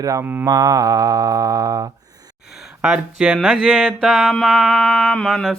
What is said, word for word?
రమ్మా. అర్చన చేతమా మనసు